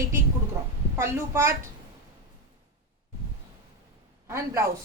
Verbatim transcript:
Eighty கொடுக்குறோம். பல்லு part and blouse